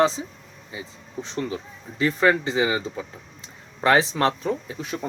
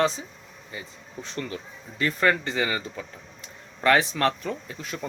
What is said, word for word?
আছে, এই যে খুব সুন্দর ডিফারেন্ট ডিজাইনের দুপাট্টা, প্রাইস মাত্র একুশশো